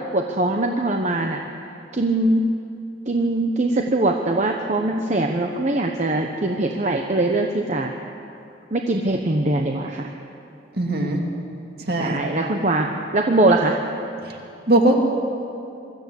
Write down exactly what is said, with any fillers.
ปวดท้องมันทรมานอ่ะกินกินกินสะดวกแต่ว่าท้องมันแสบเราก็ไม่อยากจะกินเผ็ดเท่าไหร่ก็เลยเลือกที่จะไม่กินเผ็ดหนึ่งเดือนดีกว่าค่ะอือฮึใช่ใช่แล้วคุณกวางแล้วคุณโบล่ะคะโบก็